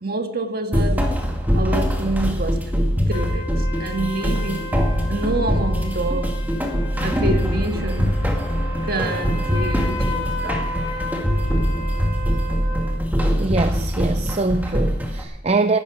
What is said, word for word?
Most of us are our own worst critics, and maybe no amount of affirmation can really change that. Yes, yes, so true. And